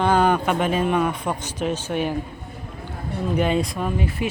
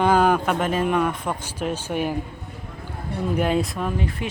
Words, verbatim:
Mga kabalin, mga foxter. So yan. Yun guys. So may fish.